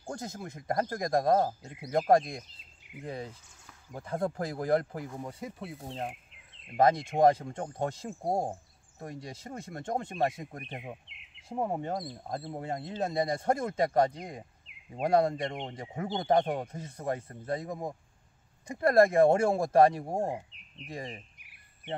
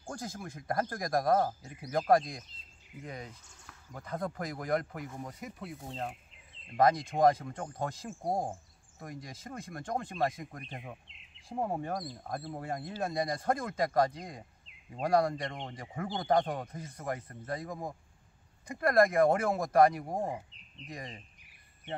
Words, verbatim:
고추 심으실 때 한쪽에다가 이렇게 몇 가지 이제 뭐 다섯 포이고 열 포이고 뭐 세 포이고 그냥 많이 좋아하시면 조금 더 심고 또 이제 싫으시면 조금씩만 심고 이렇게 해서 심어 놓으면 아주 뭐 그냥 일 년 내내 설이 올 때까지 원하는 대로 이제 골고루 따서 드실 수가 있습니다. 이거 뭐 특별하게 어려운 것도 아니고 이게